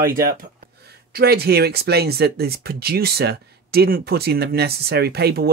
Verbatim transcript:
tied up. Dredd here explains that this producer didn't put in the necessary paperwork